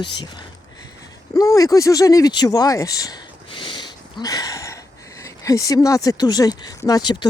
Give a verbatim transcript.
Ну, якось вже не відчуваєш. сімнадцять вже начебто